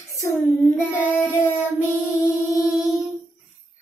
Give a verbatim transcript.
സുന്ദരമേ